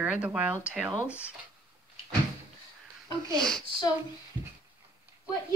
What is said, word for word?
The wild tales. Okay, so what you